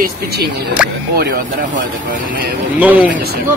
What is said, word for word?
Есть печенье Орео, дорогое такое, но мы его ну,